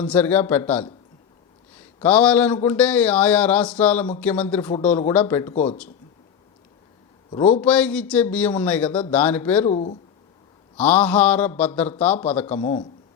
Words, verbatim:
తప్పనిసరిగా పెట్టాలి. కావాలనుకుంటే ఆయా రాష్ట్రాల ముఖ్యమంత్రి ఫోటోలు కూడా పెట్టుకోవచ్చు. రూపాయికి ఇచ్చే బియ్యం ఉన్నాయి కదా, దాని పేరు ఆహార భద్రతా పథకము.